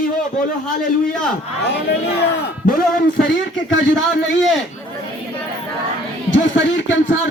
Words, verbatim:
हो, बोलो hallelujah, hallelujah. बोलो हम शरीर के कर्जदार नहीं है, जो शरीर के अनुसार